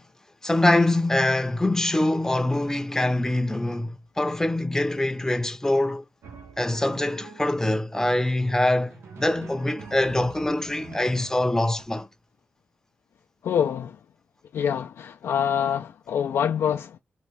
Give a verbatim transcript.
Sometimes a good show or movie can be the perfect gateway to explore a subject further. I had that with a documentary I saw last month. Oh, yeah. Uh, oh, what was?